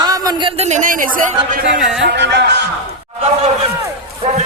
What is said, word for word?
मोनगोन दिनै नायनोसै जोङो